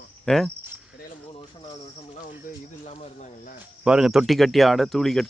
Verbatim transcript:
பாருங்க, தொட்டி கட்டி ஆட, தூளி கட்டி